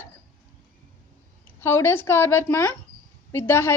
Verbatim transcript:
How does car work, ma? With the help